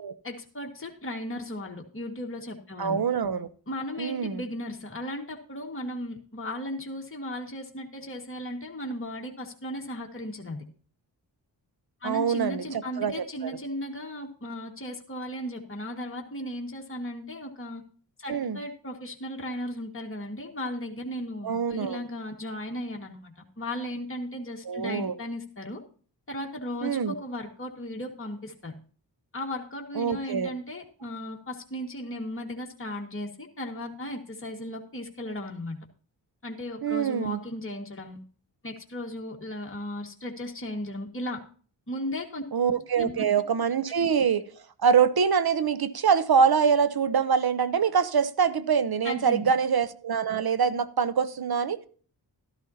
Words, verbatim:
Experts, trainers వాళ్ళు యూట్యూబ్‌లో చెప్పేవాళ్ళు. అవునవును. మనమేంటి హ్మ్. బిగినర్స్. అలాంటప్పుడు మనం వాళ్ళని చూసి వాళ్ళు చేసినట్టే చేసేయాలంటే మన బాడీ ఫస్ట్‌లోనే సహకరించదది. మనం చిన్న అవునండి. చిన్న చక్కగా అందుకే చిన్న చెప్పారు. చిన్నగా ఆహ్, చేసుకోవాలి అని జెప్పాను. ఆ తర్వాత నేనేం చేశానంటే ఒక హ్మ్. సర్టిఫైడ్ ప్రొఫెషనల్ ట్రైనర్స్ ఉంటారు గదండీ! వాళ్ళ దగ్గర నేను అవునవును. ఇలాగా జాయిన్ అయ్యాననమాట. వాళ్ళేంటంటే జస్ట్ డైట్ ఓహ్! ప్లాన్ ఇస్తారు. తర్వాత హ్మ్. రోజుకొక వర్కౌట్ వీడియో పంపిస్తారు. ఆ వర్కౌట్ వీడియో ఓకే. ఏంటంటే ఆహ్, ఫస్ట్ నుంచి నెమ్మదిగా స్టార్ట్ జేసి తర్వాత ఎక్సర్‌సైజుల్లోకి తీసుకెళ్లడం అనమాట. అంటే ఒకరోజు హ్మ్. వాకింగ్ చేయించడం, నెక్స్ట్ రోజు ల ఆహ్, స్ట్రెచెస్ చేయించడం ఇలా. ముందే కొంచెం చిన్న ఓకే. చిన్న ఓకే. ఒక పద్ధతులు మంచి చెప్పడం. ఆహ్, రొటీన్ అనేది మీకిచ్చి అది ఫాలో అయ్యేలా చూడడం వల్లేంటంటే మీకా స్ట్రెస్ తగ్గిపోయింది. నేను తగ్గింది. సరిగ్గానే చేస్తున్నానా? లేదా ఇది నాకు పనికొస్తుందా అని